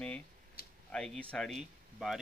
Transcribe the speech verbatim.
में आएगी साड़ी बारह